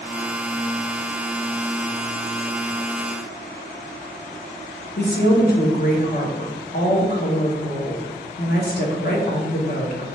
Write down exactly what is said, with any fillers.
We sailed into a great harbor, all the color of gold, and I stepped right off the boat.